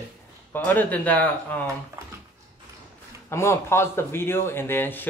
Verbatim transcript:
But other than that, um, I'm gonna pause the video and then show